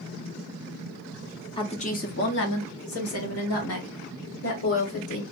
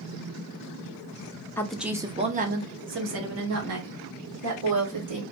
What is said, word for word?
Add the juice of one lemon, some cinnamon and nutmeg. Let boil fifteen